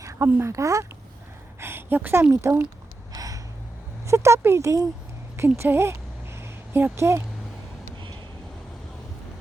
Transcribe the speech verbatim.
엄마가 역삼이동 스타빌딩 근처에 이렇게